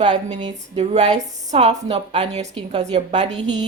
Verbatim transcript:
five minutes. The rice soften up on your skin because your body heat.